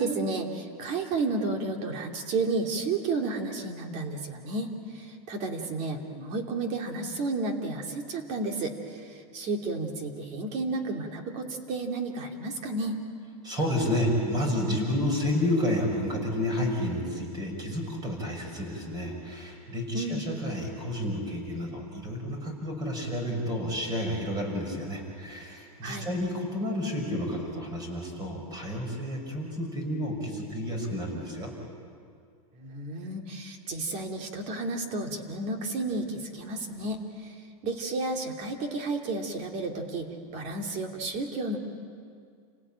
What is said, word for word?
ですね、海外の同僚とランチ中に宗教の話になったんですよね。ただですね、思い込みで話しそうになって焦っちゃったんです。宗教について偏見なく学ぶコツって何かありますかね？そうですね。まず自分の先入観や文化的な背景について気づくことが大切ですね。歴史や社うん。会、個人の経験など、いろいろな角度から調べると視野が広がるんですよね。はい。実際に異なる宗教の方と話しますと、多様性や共通点にも気づきやすくなるんですよ。うーん、実際に人と話すと自分の癖に気づけますね。歴史や社会的背景を調べるとき、バランスよく宗教の